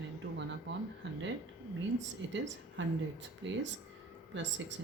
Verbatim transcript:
into one upon one hundred means it is hundreds place plus six